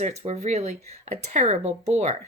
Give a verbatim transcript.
concerts were really a terrible bore.